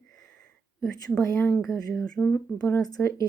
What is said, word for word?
üç bayan görüyorum. Burası